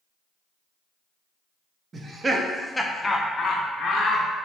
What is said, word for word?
(no speech)